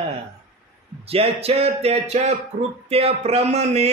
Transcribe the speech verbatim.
ज्याच्या त्याच्या कृत्याप्रमाणे